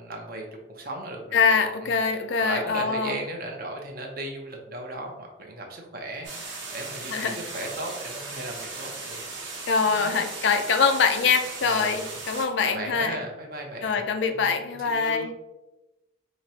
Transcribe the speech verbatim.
làm việc trong cuộc sống là được rồi. À, ô Ừm, kê, ô kê, còn lại vấn đề thời gian ờ. nếu rảnh rỗi thì nên đi du lịch đâu đó hoặc luyện tập sức khỏe để mà duy trì sức khỏe tốt để mà có thể làm việc tốt được. Rồi, cày cảm ơn bạn nha. Rồi, Rồi, cảm ơn chào bạn bạn ha. ha. Bye bye bạn. Rồi, tạm biệt bạn. Bye Thank you. bye.